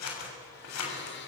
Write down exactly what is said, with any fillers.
(no speech)